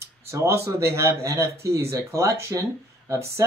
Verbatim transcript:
So also they have N F Ts, a collection of